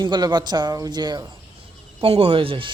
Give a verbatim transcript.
করলে বাচ্চা ওই যে পঙ্গু হয়ে যায়।